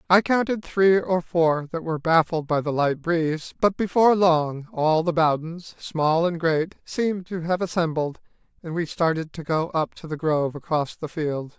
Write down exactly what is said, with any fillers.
I counted three or four that were baffled by the light breeze, but before long all the Bowdens, small and great, seemed to have assembled, and we started to go up to the grove across the field.